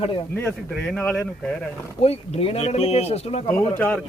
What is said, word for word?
ਖੜੇ ਆ ਨਹੀਂ ਅਸੀਂ ਡਰੇਨ ਵਾਲਿਆਂ ਨੂੰ ਕਹਿ ਰਹੇ ਹਾਂ ਕੋਈ ਡਰੇਨ ਵਾਲਿਆਂ ਨੇ ਕਿ ਸਿਸਟਮ ਨਾਲ ਕੰਮ ਦੋ ਚਾਰ